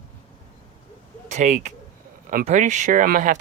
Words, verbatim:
take, I'm pretty sure I'm gonna have